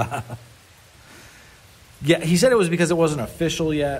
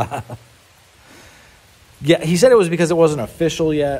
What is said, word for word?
Yeah, he said it was because it wasn't official yet.